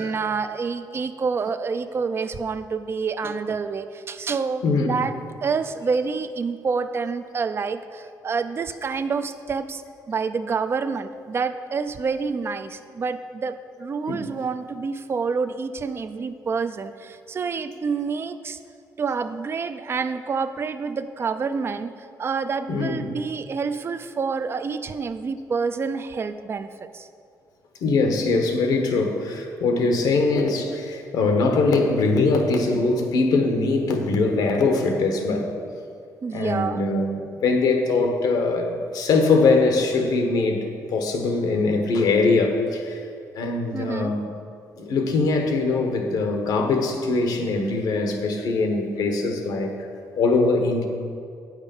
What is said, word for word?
in uh, e- eco uh, eco waste want to be another way. So that Mm. is very important, uh, like uh, this kind of steps by the government, that is very nice, but the rules want to be followed each and every person. So it makes to upgrade and cooperate with the government, uh, that will be Mm. helpful for uh, each and every person health benefits. Yes, yes, very true. What you're saying is uh, not only bringing up these rules, people need to be aware of it as well. And Yeah. uh, when they thought uh, self awareness should be made possible in every area, and uh, Mm-hmm. looking at, you know, with the garbage situation everywhere, especially in places like all over India,